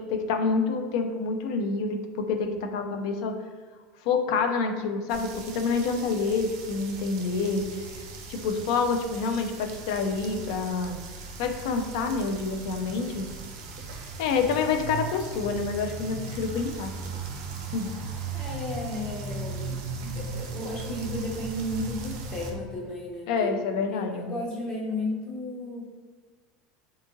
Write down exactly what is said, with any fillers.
Ter que estar muito tempo muito livre, porque tem que estar com a cabeça focada naquilo, sabe? Porque também não adianta ler, tipo, não entender. Tipo, os fogos, tipo, realmente pra distrair, pra, pra descansar mesmo, assim, a mente. É, também vai de cada pessoa, né? Mas eu acho que eu prefiro pensar. Hum. É, eu acho que o livro depende muito do tema também, né? É, isso é verdade. Eu gosto de ler muito